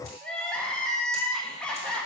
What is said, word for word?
(no speech)